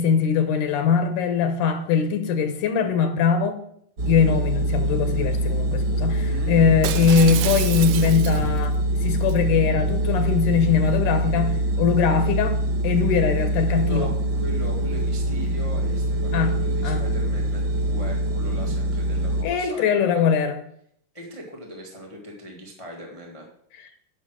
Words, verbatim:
si è inserito poi nella Marvel, fa quel tizio che sembra prima bravo, io e Nomi non siamo due cose diverse comunque, scusa, eh, e poi diventa, si scopre che era tutta una finzione cinematografica, olografica, e lui era in realtà il cattivo. No, quello, quello è Mysterio e Spider-Man ah, ah. due, quello là sempre della cosa. E il tre allora qual era? E il tre è quello dove stanno tutti e tre gli Spider-Man.